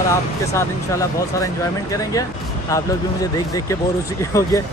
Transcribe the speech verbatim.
और आपके साथ इंशाल्लाह बहुत सारा एंजॉयमेंट करेंगे। आप लोग भी मुझे देख देख के बोर हो चुके होंगे।